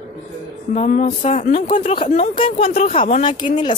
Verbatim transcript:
Vamos a... No encuentro... Nunca encuentro el jabón aquí ni las